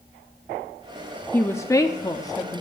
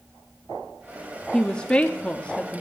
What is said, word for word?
He was faithful, said the